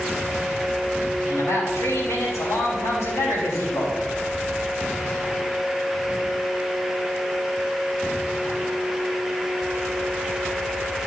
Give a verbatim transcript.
In about three minutes, along comes another gazebo.